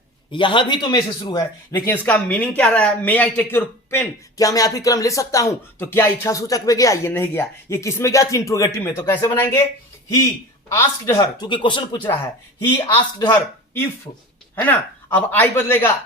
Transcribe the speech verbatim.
यहां भी तो मे से शुरू है, लेकिन इसका मीनिंग क्या रहा है? मे आई टेक योर पेन, क्या मैं आपकी कलम ले सकता हूं? तो क्या इच्छा सूचक में गया? ये नहीं गया। ये किस में गया थी? इंट्रोगेटिव में। तो कैसे बनाएंगे? ही आस्क्ड हर, क्योंकि क्वेश्चन पूछ रहा है, ही आस्क्ड हर इफ, है ना। अब आई बदलेगा